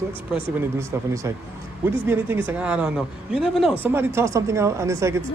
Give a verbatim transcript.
So expressive when they do stuff, and it's like, would this be anything? It's like, I don't know. You never know. Somebody tossed something out, and it's like, it's